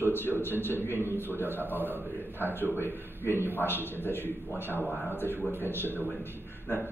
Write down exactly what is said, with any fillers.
说只有真正愿意做调查报道的人，他就会愿意花时间再去往下挖，然后再去问更深的问题。那